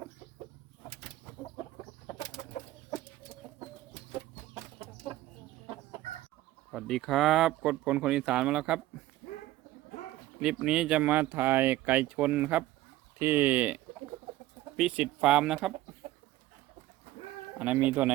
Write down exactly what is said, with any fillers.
สวัสดีครับกดผลคนอีสานมาแล้วครับคลิปนี้จะมาถ่ายไก่ชนครับที่พิสิทธิ์ฟาร์มนะครับอันนั้นมีตัวไหน